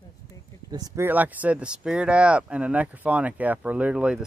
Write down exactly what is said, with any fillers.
The Spirit, like I said, the Spirit app and the Necrophonic app are literally the